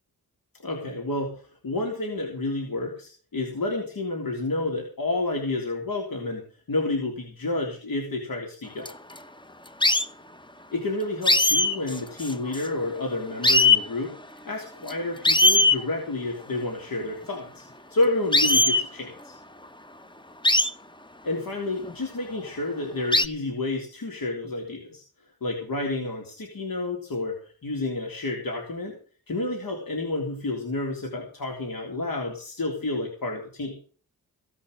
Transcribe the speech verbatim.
Okay, well, one thing that really works is letting team members know that all ideas are welcome and nobody will be judged if they try to speak up. It can really help too when the team leader or other members in the group ask quieter people directly if they want to share their thoughts, so everyone really gets a chance. And finally, just making sure that there are easy ways to share those ideas, like writing on sticky notes or using a shared document, can really help anyone who feels nervous about talking out loud still feel like part of the team.